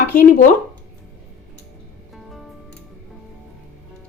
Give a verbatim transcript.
মাখিয়ে নিব।